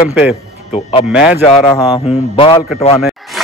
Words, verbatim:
पे। तो अब मैं जा रहा हूँ बाल कटवाने।